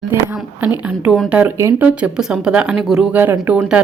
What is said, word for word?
సందేహం అని అంటూ ఉంటారు. ఏంటో చెప్పు సంపద అని గురువుగారు అంటూ ఉంటారు.